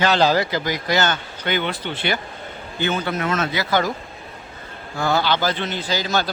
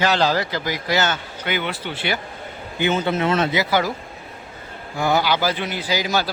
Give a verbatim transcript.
ખ્યાલ આવે કે ભાઈ કયા કઈ વસ્તુ છે એ હું તમને હમણાં દેખાડું. આ બાજુની સાઈડમાં